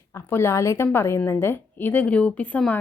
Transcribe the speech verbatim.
അപ്പോൾ ലാലേട്ടൻ പറയുന്നുണ്ട് ഇത് ഗ്രൂപ്പിസമാണ്